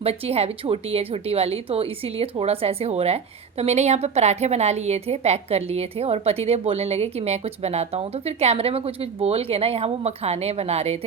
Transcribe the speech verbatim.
बच्ची है भी छोटी है, छोटी वाली, तो इसीलिए थोड़ा सा ऐसे हो रहा है। तो मैंने यहाँ पे पराठे बना लिए थे, पैक कर लिए थे, और पतिदेव बोलने लगे कि मैं कुछ बनाता हूँ। तो फिर कैमरे में कुछ कुछ बोल के ना यहाँ वो मखाने बना रहे थे।